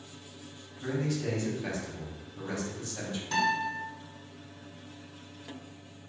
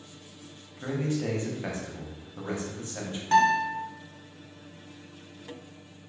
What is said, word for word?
During these days of festival, the rest of the cemetery